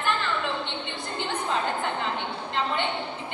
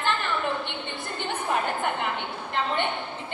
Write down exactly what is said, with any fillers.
नावलौकिक दिवसेंदिवस वाढत चालला आहे. त्यामुळे